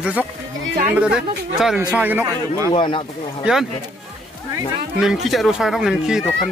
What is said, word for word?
Susok. Sini betul deh. Cari misal gini. Yan. Nim ki cari rusai nak nim ki tu kan.